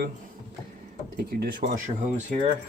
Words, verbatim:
Take your dishwasher hose here.